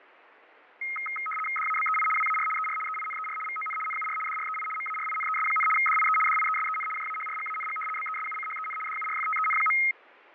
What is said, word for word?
(no speech)